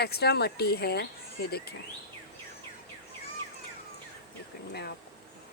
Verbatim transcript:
extra मट्टी है, ये देखें, मैं आप